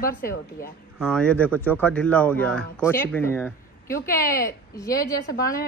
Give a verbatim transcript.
बर से होती है। हाँ ये देखो चोखा ढीला हो गया हाँ, है, कुछ भी नहीं है, क्योंकि ये जैसे बने